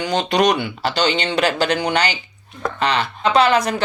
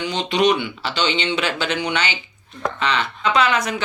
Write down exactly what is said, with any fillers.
Badanmu turun atau ingin berat badanmu naik. Nah, apa alasan